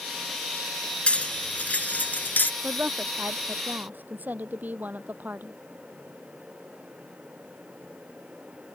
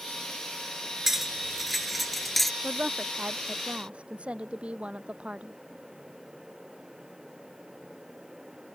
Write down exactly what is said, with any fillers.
Lord Rufford had at last consented to be one of the party.